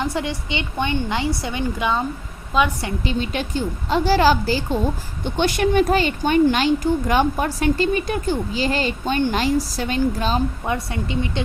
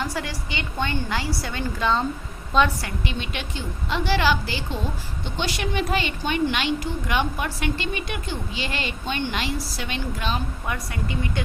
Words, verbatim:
Answer is eight point nine seven gram पर centimetre cube. अगर आप देखो तो क्वेश्चन में था एट पॉइंट नाइन टू ग्राम पर सेंटीमीटर क्यूब, ये है eight point nine seven gram पर सेंटीमीटर